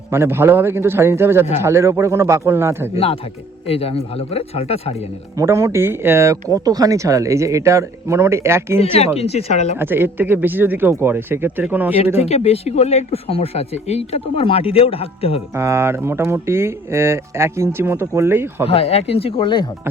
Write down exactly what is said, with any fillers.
মানে ভালোভাবে কিন্তু ছাড়িয়ে নিতে হবে যাতে ছালের ওপরে কোনো বাকল না থাকে না থাকে এই যে আমি ভালো করে ছালটা ছাড়িয়ে নিলাম। মোটামুটি কতখানি ছাড়ালে? এই যে এটার মোটামুটি এক ইঞ্চি এক ইঞ্চি ছাড়ালাম। আচ্ছা, এর থেকে বেশি যদি কেউ করে সেক্ষেত্রে কোনো অসুবিধা? এর থেকে বেশি করলে একটু সমস্যা আছে, এইটা তোমার মাটি দিয়েও ঢাকতে হবে। আর মোটামুটি এক ইঞ্চি মতো করলেই হবে? হ্যাঁ, এক ইঞ্চি করলেই হবে।